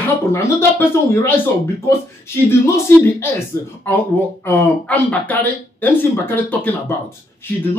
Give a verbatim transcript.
happen. Another person will rise up because she did not see the S uh, um, Mbakari, M C Mbakari talking about. She did not